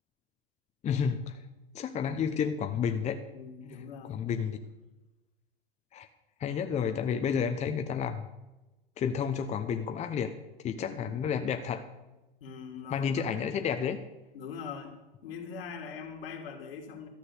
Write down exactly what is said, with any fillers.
Chắc là đang ưu tiên Quảng Bình đấy. Ừm, đúng rồi. Quảng Bình thì hay nhất rồi, tại vì bây giờ em thấy người ta làm truyền thông cho Quảng Bình cũng ác liệt, thì chắc là nó đẹp đẹp thật, Ừm, mà nó nhìn trên ảnh đã thấy đẹp đấy. đúng rồi. Miếng thứ hai là em bay vào đấy xong